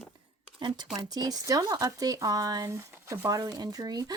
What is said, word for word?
and twenty. Still no update on the bodily injury.